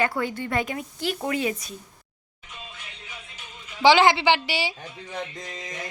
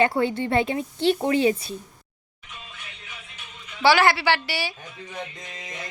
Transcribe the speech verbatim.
দেখো এই দুই ভাইকে আমি কি করিয়েছি। বলো হ্যাপি বার্থডে। Happy birthday.